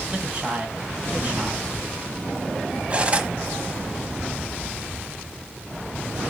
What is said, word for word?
Like a child. Like a child.